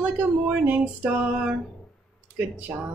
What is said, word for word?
like a morning star. Good job.